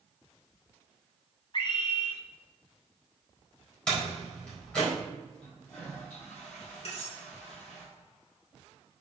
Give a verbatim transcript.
(no speech)